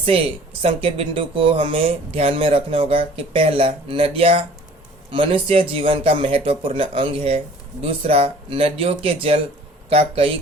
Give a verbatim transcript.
से संकेत बिंदु को हमें ध्यान में रखना होगा कि पहला, नदियाँ मनुष्य जीवन का महत्वपूर्ण अंग है। दूसरा, नदियों के जल का कई